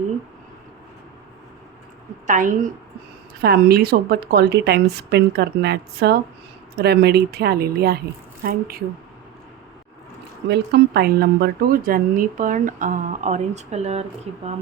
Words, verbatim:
Time फॅमिलीसोबत quality time spend करण्याचं remedy इथे आलेली आहे. थँक्यू. वेलकम पाईल नंबर टू. ज्यांनी पण ऑरेंज कलर किंवा